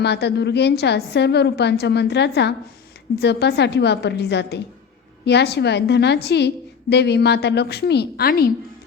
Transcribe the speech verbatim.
माता दुर्गेंच्या सर्व रूपांच्या मंत्राचा जपासाठी वापरली जाते. याशिवाय धनाची देवी माता लक्ष्मी आणि